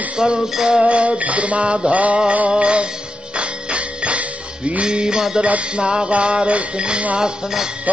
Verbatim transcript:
कल्पद्रुमाधा श्रीमद्रत्नागार सिंहासन